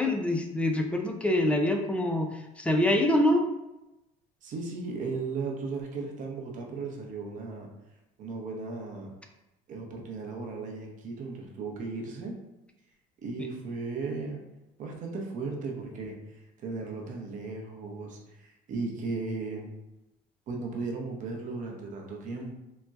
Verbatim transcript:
Y recuerdo que él había como, se había ido, ¿no? Sí, sí, él, eh, tú sabes que él está en Bogotá, pero le salió una, una buena eh, oportunidad laboral allá en Quito, entonces tuvo que irse y Sí. fue bastante fuerte porque tenerlo tan lejos y que pues no pudiéramos verlo durante tanto tiempo.